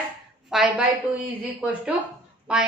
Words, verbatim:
five by two is equal to